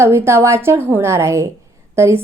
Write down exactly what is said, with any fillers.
कविता वाचन होणार आहे. तरी